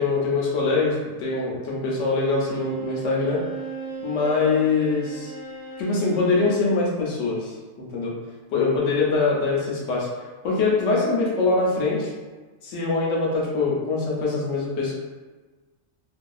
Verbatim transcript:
Tem, tem meus colegas, tem, tem um pessoal legal assim no, no Instagram, mas, tipo assim, poderiam ser mais pessoas, entendeu? Pô, eu poderia dar, dar esse espaço. Porque tu vai saber, tipo, lá na frente, se eu ainda vou estar, tipo, com essa- com essas mesmas pessoas.